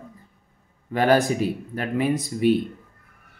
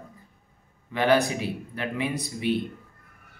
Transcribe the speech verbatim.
velocity, that means v.